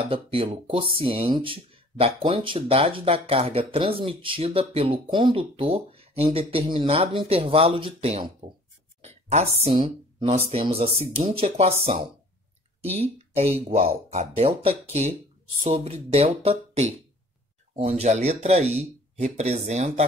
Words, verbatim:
pelo quociente da quantidade da carga transmitida pelo condutor em determinado intervalo de tempo. Assim, nós temos a seguinte equação: I é igual a ΔQ sobre ΔT, onde a letra I representa a